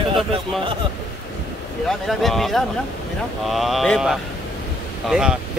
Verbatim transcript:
Tapos ma. Mira, mira, mira, mira, mira. Ah. Beba. Ajá.